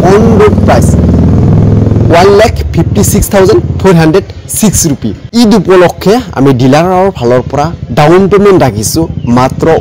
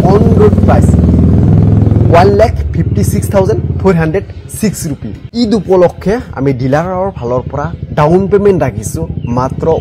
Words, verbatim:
on road price one lakh fifty-six thousand four hundred six rupee. Id উপলক্ষে আমি ডিলাৰৰ ফালৰ পৰা ডাউন পেমেন্ট ৰাখিছো মাত্ৰ